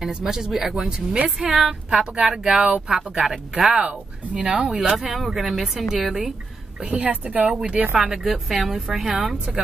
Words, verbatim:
And as much as we are going to miss him, Papa gotta go. Papa gotta go. You know, we love him. We're gonna miss him dearly. But he has to go. We did find a good family for him to go